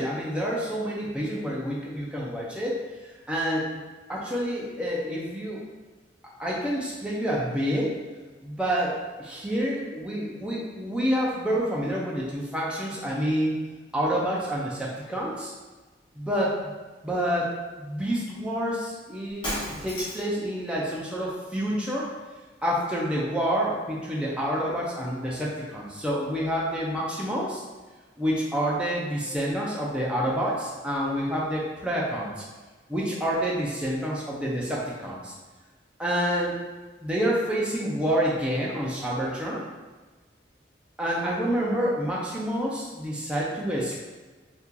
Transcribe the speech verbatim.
I mean, there are so many pages where we, you can watch it, and actually, uh, if you, I can explain you a bit, but here we we we are very familiar with the two factions. I mean, Autobots and Decepticons, but but Beast Wars it takes place in like some sort of future after the war between the Autobots and Decepticons. So we have the Maximals, which are the descendants of the Autobots, and we have the Predacons, which are the descendants of the Decepticons. And they are facing war again on Cybertron. And I remember Maximals decide to escape.